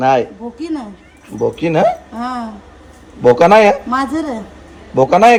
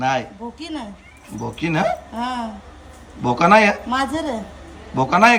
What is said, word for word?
नाही बोकी ना बोकी ना हा बोका नाही आहे माझं रे बोका नाही